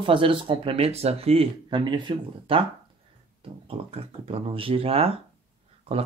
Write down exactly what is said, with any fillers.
fazer os complementos aqui na minha figura, tá? Então, vou colocar aqui para não girar.